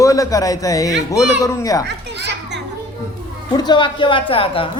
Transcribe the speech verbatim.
गोल करायचं आहे, गोल करून घ्या. पुढचं वाक्य वाचा आता.